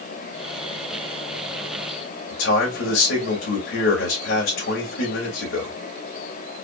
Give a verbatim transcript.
The time for the signal to appear has passed twenty-three minutes ago.